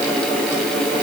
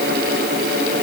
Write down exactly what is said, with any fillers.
(no speech)